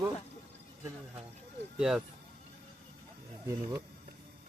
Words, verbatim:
পেঁয়াজ দিয়ে নেব।